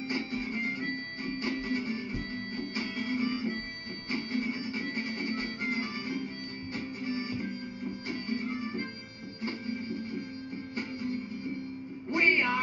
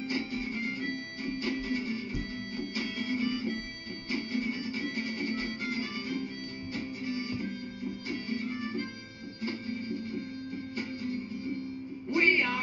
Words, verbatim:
We are